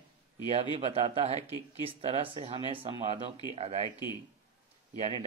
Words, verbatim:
यह भी बताता है कि किस तरह से हमें संवादों की अदायगी यानी